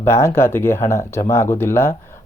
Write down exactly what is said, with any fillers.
Bank ಖಾತೆಗೆ ಹಣ ಜಮಾ ಆಗೋದಿಲ್ಲ.